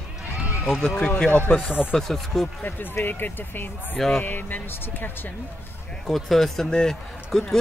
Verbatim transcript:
Over the oh, cricket opposite, was, opposite scoop. That was very good defence. Yeah. They managed to catch him. Caught first and there. Good, yeah. good.